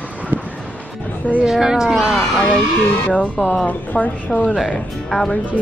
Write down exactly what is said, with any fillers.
So yeah, I like to joke of pork shoulder, allergy.